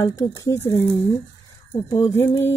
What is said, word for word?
फालतू खींच रहे हैं वो पौधे में